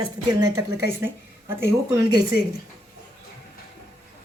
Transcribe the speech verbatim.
जास्त तेल नाही टाकलं, काहीच नाही. आता हे उकळून घ्यायचं एकदम.